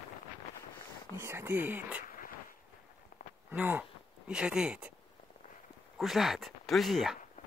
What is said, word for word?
Is sa teed? No, mis sa teed? Kus lähed? Tule siia.